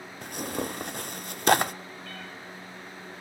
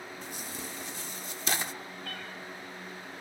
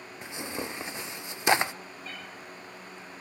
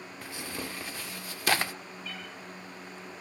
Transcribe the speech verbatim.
(no speech)